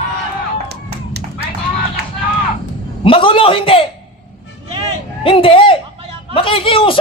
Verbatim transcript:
Magulo, hindi. Hindi. Makikiusap.